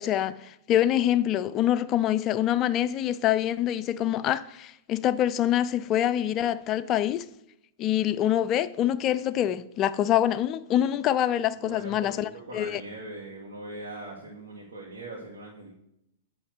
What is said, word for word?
O sea, te doy un ejemplo, uno como dice, uno amanece y está viendo y dice como, ah, esta persona se fue a vivir a tal país y uno ve, uno qué es lo que ve, la cosa buena, uno, uno nunca va a ver las cosas malas, Claro, por ejemplo, solamente con la ve, nieve, uno ve a- haciendo un muñeco de nieve, haciendo un ángel.